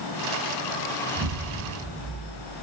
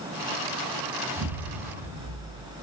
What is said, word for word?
(no speech)